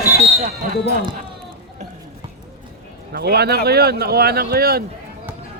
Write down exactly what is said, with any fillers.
Nakuhanan ko yun, nakuhanan ko yun.